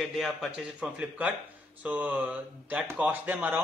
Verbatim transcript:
they have purchased it from Flipkart. So that cost them around